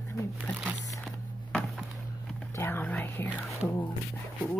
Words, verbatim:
Let me put this down right here. Ooh, ooh.